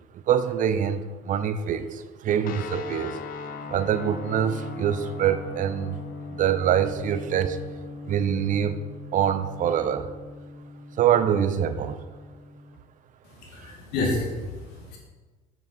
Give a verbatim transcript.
Because in the end, money fades, fame disappears, but the goodness you spread and the lives you touch will live on forever. So, what do you say more? Yes,